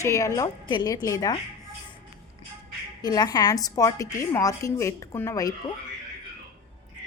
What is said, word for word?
చేయాలో తెలియట్లేదా? ఇలా hand స్పాట్కి marking పెట్టుకున్న వైపు